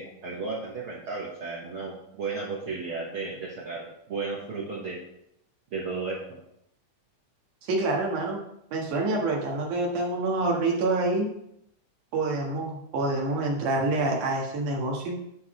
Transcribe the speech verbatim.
algo bastante rentable, o sea, es una buena posibilidad de, de sacar buenos frutos de, de todo esto. Sí, claro, hermano. Me sueña, aprovechando que yo tengo unos ahorritos ahí, podemos, podemos entrarle a, a ese negocio.